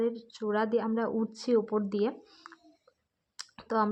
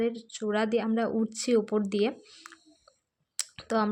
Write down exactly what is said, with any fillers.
চূড়া দিয়ে আমরা উঠছি উপর দিয়ে। তো